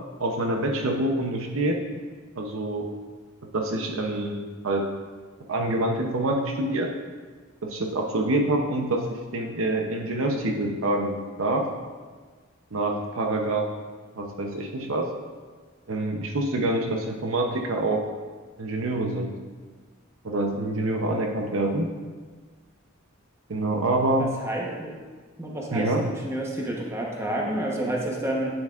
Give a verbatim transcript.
auf meiner Bachelorurkunde steht, also dass ich ähm, halt angewandte Informatik studiere, dass ich das absolviert habe und dass ich den äh, Ingenieurstitel tragen darf, nach Paragraph, was weiß ich nicht was. Ähm, ich wusste gar nicht, dass Informatiker auch Ingenieure sind oder als Ingenieure anerkannt werden. Genau, aber... Was heißt, was heißt ja. Ingenieurstitel tragen? Also heißt das dann,